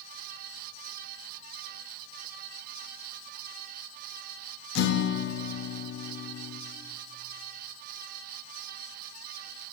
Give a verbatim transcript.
(no speech)